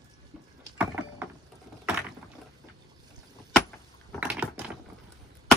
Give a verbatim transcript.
(no speech)